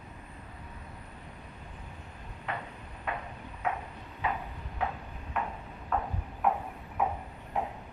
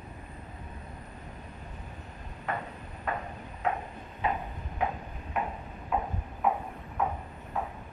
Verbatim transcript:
(no speech)